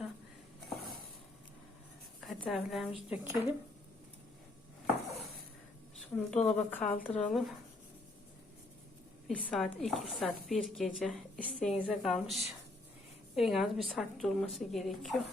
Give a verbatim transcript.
Kadayıflarımızı dökelim. Sonra dolaba kaldıralım. Bir saat, iki saat, bir gece isteğinize kalmış. En az bir saat durması gerekiyor.